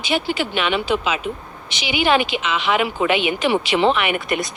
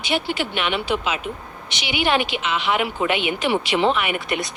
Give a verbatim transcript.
ఆధ్యాత్మిక జ్ఞానంతో పాటు శరీరానికి ఆహారం కూడా ఎంత ముఖ్యమో ఆయనకు తెలుస్తుంది.